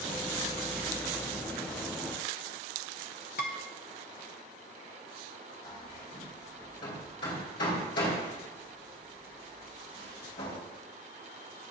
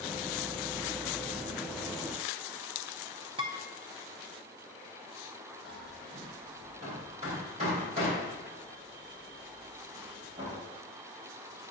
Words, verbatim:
(no speech)